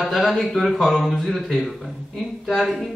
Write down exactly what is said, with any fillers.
حداقل یک دوره کارآموزی رو طی بکنیم. این در این